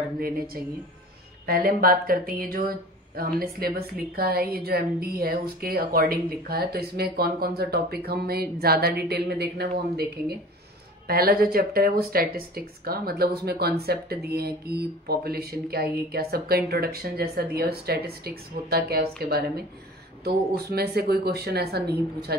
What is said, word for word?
पढ़ लेने चाहिए। पहले हम बात करते हैं, ये जो हमने सिलेबस लिखा है, ये जो एमडी है उसके अकॉर्डिंग लिखा है, तो इसमें कौन कौन सा टॉपिक हमें ज्यादा डिटेल में देखना है वो हम देखेंगे। पहला जो चैप्टर है वो स्टैटिस्टिक्स का, मतलब उसमें कॉन्सेप्ट दिए हैं कि पॉपुलेशन क्या, ये क्या, सबका इंट्रोडक्शन जैसा दिया है, स्टैटिस्टिक्स होता क्या है उसके बारे में। तो उसमें से कोई क्वेश्चन ऐसा नहीं पूछा